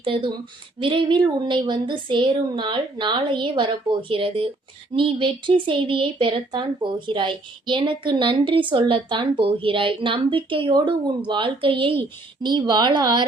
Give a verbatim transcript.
விரைவில் உன்னை வந்து சேரும் நாள் நாளையே வரப்போகிறது. நீ வெற்றி செய்தியை பெறத்தான் போகிறாய். எனக்கு நன்றி சொல்லத்தான் போகிறாய். நம்பிக்கையோடு உன் வாழ்க்கையை நீ வாழ